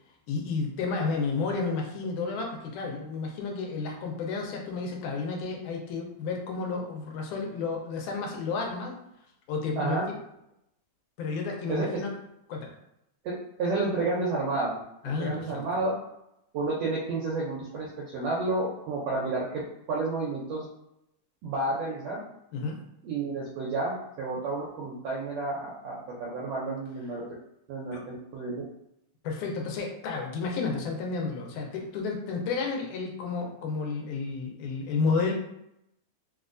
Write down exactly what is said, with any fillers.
Y, y temas de memoria, me imagino, y todo lo demás, porque claro, me imagino que en las competencias tú me dices, claro, hay una que hay que ver cómo lo resuelves, lo desarmas y lo armas, o te... Pero yo te, y me imagino... Cuéntame. Es, es el entregar desarmado. El entregar desarmado, uno tiene quince segundos para inspeccionarlo, como para mirar qué, cuáles movimientos va a realizar, uh-huh. y después ya se bota uno con un timer a, a tratar de armarlo en el menor posible. Perfecto, entonces, claro, imagínate, o sea, entendiéndolo, o sea, te, tú te, te entregan el, el, como, como el, el, el, el modelo,